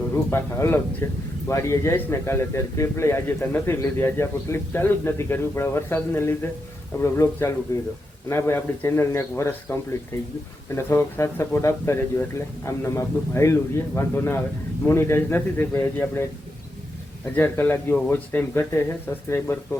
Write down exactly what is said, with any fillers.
રૂ પાછા અલગ છે. વાડીએ જઈશ ને કાલે ત્યારે ક્લિપ લઈ, આજે તો નથી લીધી, આજે આપણે ક્લિપ ચાલુ જ નથી કરવી, પણ વરસાદને લીધે આપણે બ્લોગ ચાલુ કર્યો. અને આ ભાઈ આપણી ચેનલને એક વર્ષ કમ્પ્લીટ થઈ ગયું, અને થોડોક સાથ સપોર્ટ આપતા રહેજો, એટલે આમનામ આપણું હાઈલું રહીએ, વાંધો ના આવે. મોનિટાઈઝ નથી થઈ ભાઈ, હજી આપણે હજાર કલાક જેવો વોચ ટાઈમ ઘટે છે. સબસ્ક્રાઈબર તો